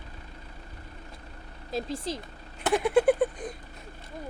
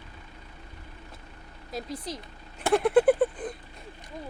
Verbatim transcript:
N P C.